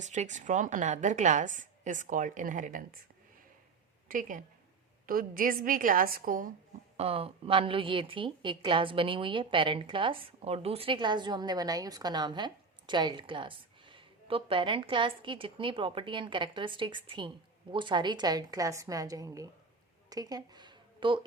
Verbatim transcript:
Characteristics from another class is called inheritance. ठीक है, तो जिस भी क्लास को मान लो ये थी, एक क्लास बनी हुई है पेरेंट क्लास, और दूसरी क्लास जो हमने बनाई उसका नाम है चाइल्ड क्लास। तो पेरेंट क्लास की जितनी प्रॉपर्टी एंड कैरेक्टरिस्टिक्स थी वो सारी चाइल्ड क्लास में आ जाएंगी। ठीक है, तो